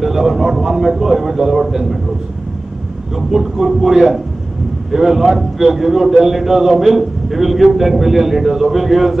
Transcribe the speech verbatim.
deliver not one metro, he will deliver ten metros. You put Kurkurian, he will not give you ten liters of milk, he will give ten million liters of milk, he will